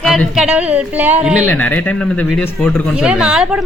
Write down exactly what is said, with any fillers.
கடவுள் பிள்ளையார் இல்ல இல்ல நிறைய டைம் நம்ம இந்த வீடியோஸ் போட்டுருக்கோம்னு சொல்றேன்.